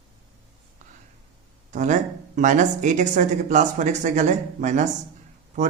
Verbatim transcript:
তাহলে minus eight x Y থেকে plus four x Y গেলে মাইনাস